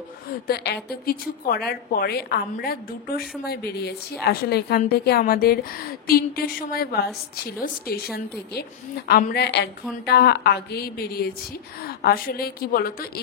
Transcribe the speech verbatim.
তো এত কিছু করার পরে আমরা দুটোর সময় বেরিয়েছি। আসলে এখান থেকে আমাদের তিনটের সময় বাস ছিল স্টেশন থেকে, আমরা এক ঘন্টা আগেই বেরিয়েছি। আসলে কি বলতো